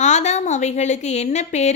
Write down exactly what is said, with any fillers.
ஆதாம் அவைகளுக்கு என்ன பேர்